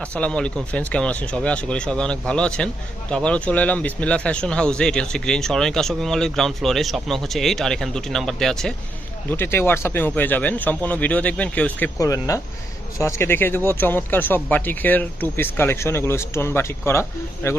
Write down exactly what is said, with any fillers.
আসসালামু আলাইকুম फ्रेंड्स, কেমন আছেন সবাই? আশা করি সবাই অনেক ভালো আছেন। তো আবারও চলে এলাম বিসমিল্লাহ ফ্যাশন হাউসে। এটি হচ্ছে গ্রিন সরণিকা শপিং মলের গ্রাউন্ড ফ্লোরে, স্বপ্ন হচ্ছে এইট, আর এখানে দুটি নাম্বার দেওয়া আছে, দুটিতে হোয়াটসঅ্যাপ ইমো পেয়ে যাবেন। সম্পূর্ণ ভিডিও দেখবেন, কেউ স্কিপ করবেন না। সো আজকে দেখিয়ে দেবো চমৎকার সব বাটিকের টু পিস কালেকশন, এগুলো স্টোন বাটিক করা।